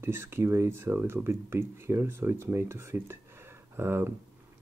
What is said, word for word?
this keyway is a little bit big here, so it's made to fit um,